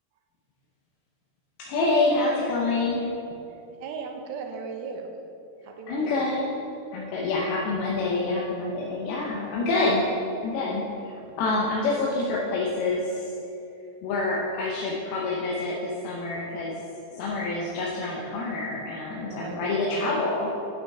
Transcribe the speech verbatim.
Hey, how's it going? Hey, I'm good. How are you? Happy I'm Monday. good. I'm good. Yeah, happy Monday. Happy Monday. Yeah, I'm good. I'm good. Um, I'm just looking for places where I should probably visit this summer because summer is just around the corner and I'm ready to travel.